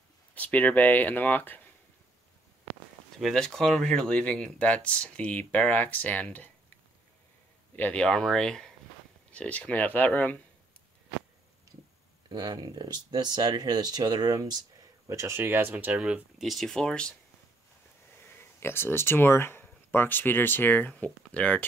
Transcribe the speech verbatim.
Speeder Bay, and the Mach. So we have this clone over here leaving. That's the barracks and yeah, the armory. So he's coming out of that room. And then there's this side here. There's two other rooms, which I'll show you guys once I remove these two floors. Yeah, so there's two more BARC speeders here. There are two